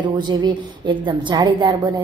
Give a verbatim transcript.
રૂ જેવી એકદમ જાળીદાર બને